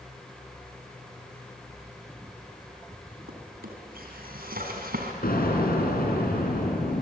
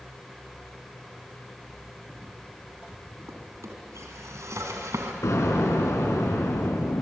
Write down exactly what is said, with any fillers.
(no speech)